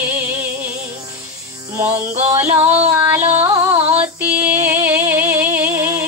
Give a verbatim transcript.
मंगल आलो